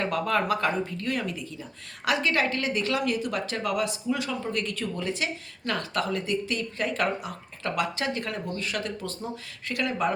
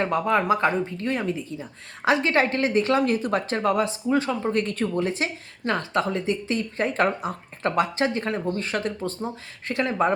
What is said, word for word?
বাবা আর মা কারোর ভিডিওই আমি দেখি না। আজকে টাইটেলে দেখলাম যেহেতু বাচ্চার বাবা স্কুল সম্পর্কে কিছু বলেছে, না তাহলে দেখতেই চাই, কারণ একটা বাচ্চার যেখানে ভবিষ্যতের প্রশ্ন সেখানে